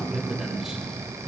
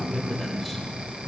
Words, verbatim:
with the donation.